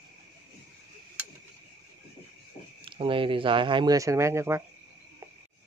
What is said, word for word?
Con này thì dài hai mươi xăng ti mét nhé các bác.